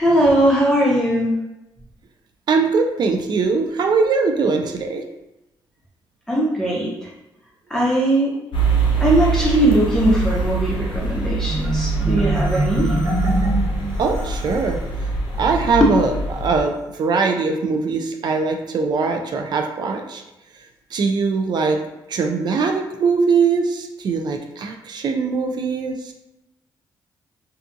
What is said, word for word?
Hello, how are you? I'm good, thank you. How are you doing today? I'm great. I I'm actually looking for movie recommendations. Do you have any? Oh, sure. I have a, a variety of movies I like to watch or have watched. Do you like dramatic movies? Do you like action movies?